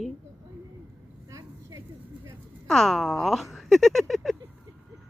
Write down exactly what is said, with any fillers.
Aww.